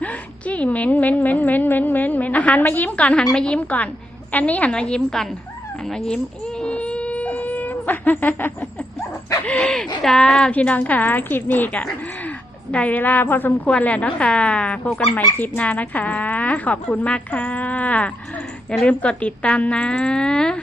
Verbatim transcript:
ขี้เหม็นเหม็นเหม็นเหม็นเหม็นเหม็นเหม็นหันมายิ้มก่อนหันมายิ้มก่อนอันนี้หันมายิ้มก่อนหันมายิ้มจ้าพี่น้องค่ะคลิปนี้ก็ได้เวลาพอสมควรแล้วนะคะพบกันใหม่คลิปหน้านะคะขอบคุณมากค่ะอย่าลืมกดติดตามนะ